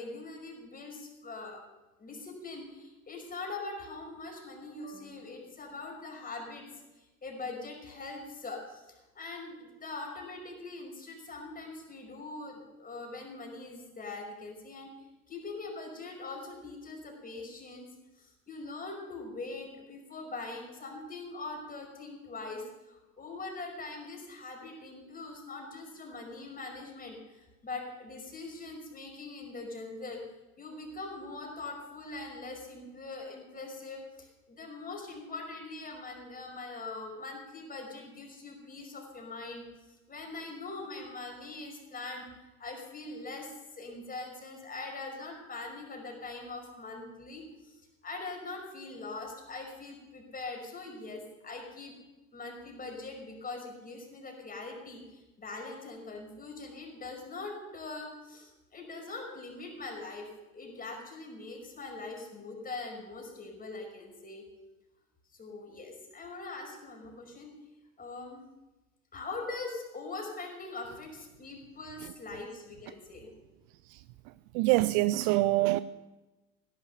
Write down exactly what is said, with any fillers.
Regularly builds uh, discipline. It's not about how much money you save, it's about the habits. A budget helps. uh, and the automatically instead sometimes we do uh, when money is there, you can see. And keeping a budget also teaches the patience. You learn to wait before buying something or to think twice. Over the time, this habit improves not just the money management but decisions making in the general. You become more thoughtful and less imp- impressive. The most importantly, a mon- uh, my, uh, monthly budget gives you peace of your mind. When I know my money is planned, I feel less anxious. I does not panic at the time of monthly. I does not feel lost. I feel prepared. So yes, I keep monthly budget because it gives me the clarity, balance, and confusion. It does not. Uh, it does not limit my life. It actually makes my life smoother and more stable, I can say. So yes, I want to ask you one more question. Um, how does overspending affects people's lives? We can say. Yes, yes. So